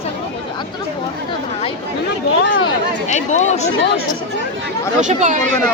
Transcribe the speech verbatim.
এই বস বস বসে পড়।